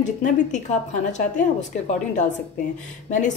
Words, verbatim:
जितना भी तीखा आप खाना चाहते हैं आप उसके अकॉर्डिंग डाल सकते हैं। मैंने